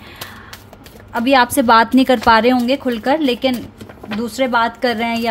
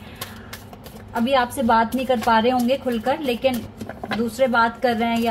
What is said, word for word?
अभी आपसे बात नहीं कर पा रहे होंगे खुलकर, लेकिन दूसरे बात कर रहे हैं या